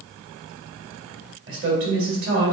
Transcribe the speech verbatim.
I spoke to Missus Todd